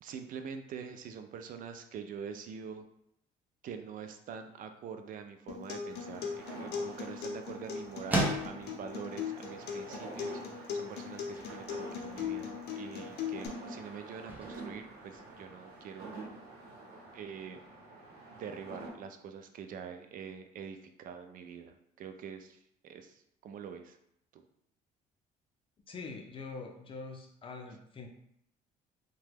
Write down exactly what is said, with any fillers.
Simplemente si son personas que yo decido que no están acorde a mi forma de pensar, eh, que como que no están de acuerdo a mi moral, a mis valores, a mis principios, son personas que simplemente no quiero en mi vida y que si no me ayudan a construir, pues yo no quiero eh, derribar las cosas que ya he, he edificado en mi vida. Creo que es, es como lo ves tú. Sí, yo, yo s- al fin.